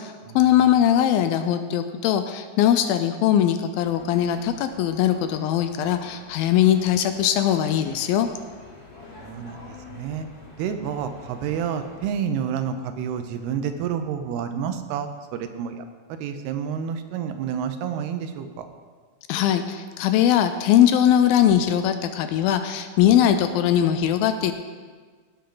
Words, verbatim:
このまま長い間放っておくと直したリフォームにかかるお金が高くなることが多いから早めに対策した方がいいですよ。そうなんですね。では壁や転移の裏のカビを自分で取る方法はありますか？それともやっぱり専門の人にお願いした方がいいんでしょうか？はい、壁や天井の裏に広がったカビは見えないところにも広がって